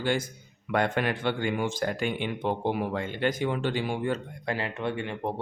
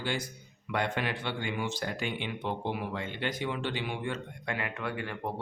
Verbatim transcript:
Guys, Wi-Fi network remove setting in Poco mobile. Guys, you want to remove your Wi-Fi network in a Poco